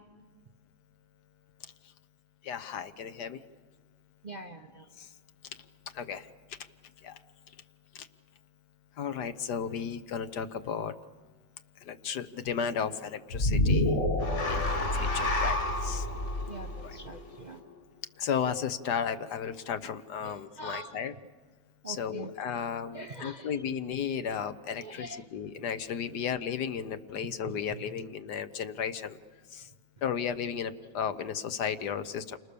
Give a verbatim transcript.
Yeah, hi, can you hear me? Yeah, yeah, yeah. Okay, yeah. All right, so we gonna talk about electri- the demand of electricity in future, right? Yeah, that's right. Yeah. So as a start, I, I will start from um, from my side. So Okay. um, actually, we need uh, electricity, and actually, we, we are living in a place, or we are living in a generation, or we are living in a uh, in a society or a system.